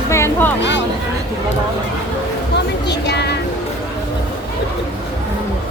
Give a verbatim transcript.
แฟนพ่อเอาเลยเพราะมันกินยา